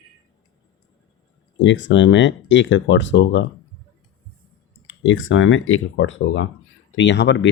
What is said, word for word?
एक समय में एक रिकॉर्ड शो होगा, एक समय में एक रिकॉर्ड शो होगा। तो यहाँ पर